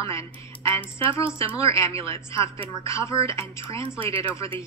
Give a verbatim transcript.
common, and several similar amulets have been recovered and translated over the